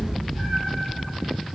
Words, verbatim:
(no speech)